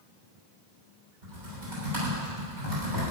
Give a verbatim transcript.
(no speech)